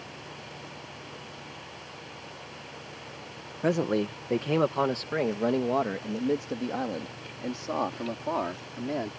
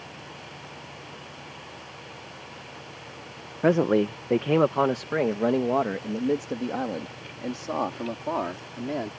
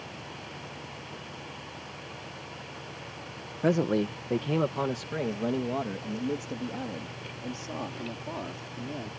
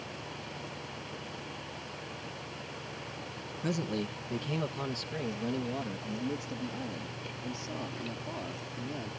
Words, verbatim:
Presently they came upon a spring of running water in the midst of the island, and saw from afar a man